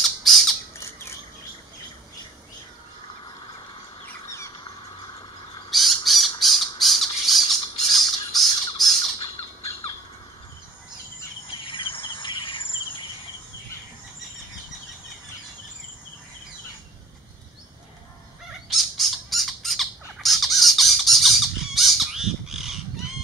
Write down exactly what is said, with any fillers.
(no speech)